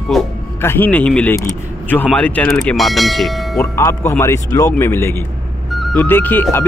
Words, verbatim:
को कहीं नहीं मिलेगी जो हमारे चैनल के माध्यम से और आपको हमारे इस ब्लॉग में मिलेगी। तो देखिए अभी